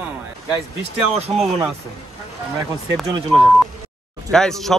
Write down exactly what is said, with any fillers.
Guys বৃষ্টি হওয়ার সম্ভাবনা আছে, আমরা এখন সেফ জোনে চলে যাব। গাইস সব